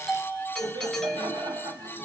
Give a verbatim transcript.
(no speech)